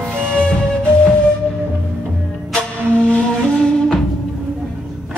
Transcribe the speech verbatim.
(no speech)